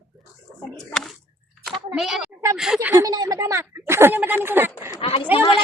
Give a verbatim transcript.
May ano, sabi namin na madama. Ito yung madaming kulat. Ngayon wala